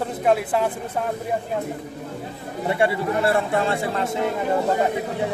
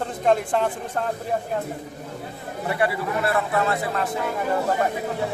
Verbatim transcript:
Seru sekali, sangat seru, sangat meriah sekali. Mereka didukung oleh orang tua masing-masing, ada bapak ibu